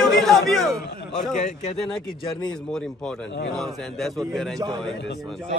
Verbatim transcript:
We love you. और कहते हैं ना कि journey is more important, you know, and that's what we are enjoying this one.